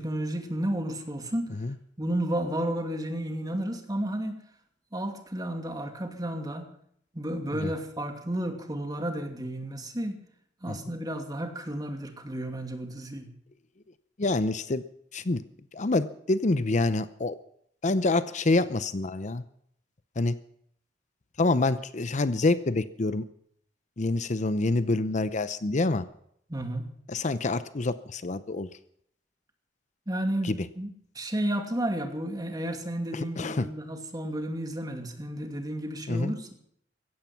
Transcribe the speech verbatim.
teknolojik ne olursa olsun hı hı. bunun var, var olabileceğine inanırız ama hani alt planda, arka planda böyle hı. farklı konulara da değinmesi aslında hı. biraz daha kılınabilir kılıyor bence bu diziyi. Yani işte şimdi ama dediğim gibi yani o bence artık şey yapmasınlar ya. Hani tamam ben hani zevkle bekliyorum yeni sezon, yeni bölümler gelsin diye ama hı hı. E, sanki artık uzatmasalar da olur. Yani gibi. Şey yaptılar ya bu eğer senin dediğin gibi ben daha son bölümü izlemedim. Senin de dediğin gibi şey olursa